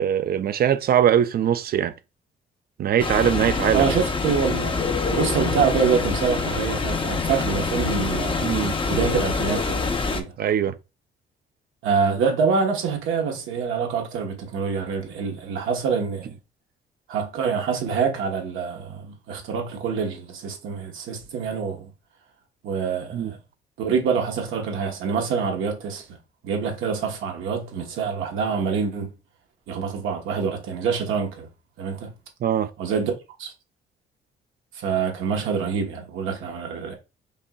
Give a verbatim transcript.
آه، مشاهد صعبة قوي في النص يعني. نهاية عالم نهاية انا عالم. شفت البوستر بتاع ده دلوقتي مسابقة فاكر الفيلم من بداية الألفينات. ايوه. آه ده ده بقى نفس الحكاية، بس هي العلاقة أكتر بالتكنولوجيا. يعني ال- ال- اللي حصل إن هكر يعني حصل هاك على ال- اختراق لكل السيستم السيستم يعني و مم. وبوريك بقى لو حصل اختراق اللي هيحصل. يعني مثلا عربيات تسلا جايب لك كده صف عربيات متساقة لوحدها عمالين يخبطوا في بعض واحد ورا التاني زي الشطرنج كده، فاهم انت؟ اه. او زي الدومينوز. فكان مشهد رهيب يعني، بقول لك لما